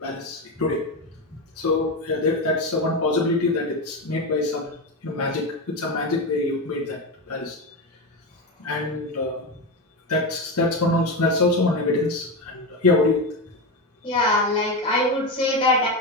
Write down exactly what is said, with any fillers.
That's today. So yeah, that, that's uh, one possibility that it's made by some you know magic. With some magic, they made that palace, and uh, that's that's one also that's also one evidence. And uh, yeah, what do you? Yeah, like I would say that